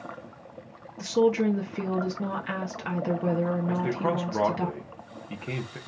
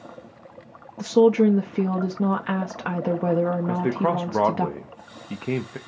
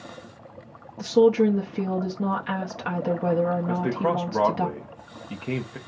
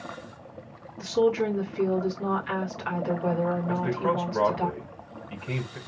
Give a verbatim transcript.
The soldier in the field is not asked either whether or not he wants to die. He came